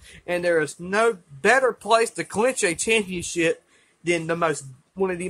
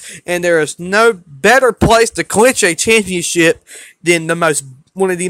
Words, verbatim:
And there is no better place to clinch a championship than the most one of the